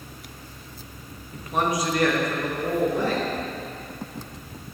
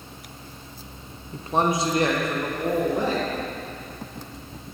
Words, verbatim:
He plunged it in from the whole length.